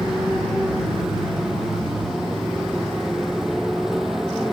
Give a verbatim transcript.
(no speech)